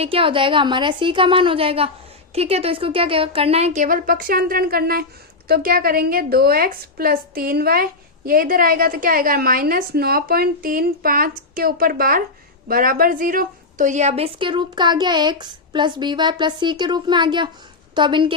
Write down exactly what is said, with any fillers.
क्या हो जाएगा, हमारा सी का मान हो जाएगा। ठीक है, तो इसको क्या करना है, केवल पक्षांतरण करना है। तो क्या करेंगे, दो एक्स प्लस तीन वाई, ये इधर आएगा तो क्या आएगा, माइनस नौ पॉइंट तीन पांच के ऊपर बार बराबर जीरो। तो ये अब इसके रूप का आ गया, x plus B Y plus सी के रूप में आ गया। तो अब इनके